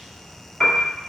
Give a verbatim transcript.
(no speech)